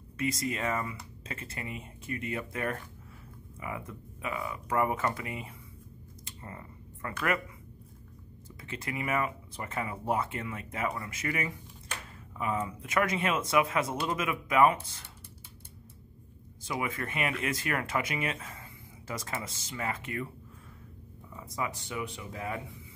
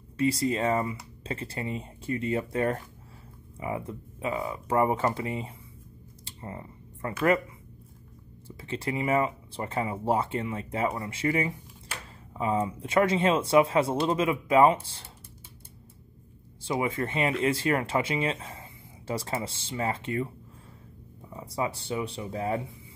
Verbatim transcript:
B C M, Picatinny, Q D up there, uh, the uh, Bravo Company um, front grip. It's a Picatinny mount, so I kind of lock in like that when I'm shooting. Um, the charging handle itself has a little bit of bounce, so if your hand is here and touching it, it does kind of smack you. Uh, it's not so, so bad.